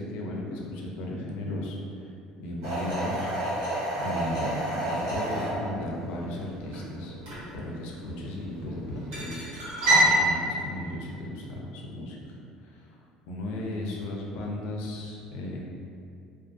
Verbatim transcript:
Que bueno, que escuches varios géneros en vivo y te voy a recomendar varios artistas para que escuches y pues de pronto con ellos si te gusta su música. Uno de esas bandas eh,